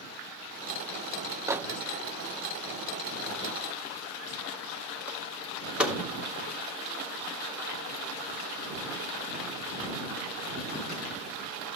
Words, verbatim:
(no speech)